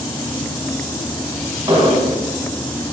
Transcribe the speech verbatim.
(no speech)